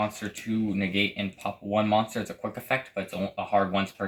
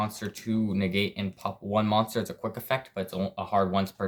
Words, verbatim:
monster to negate and pop one monster. It's a quick effect, but it's a hard once per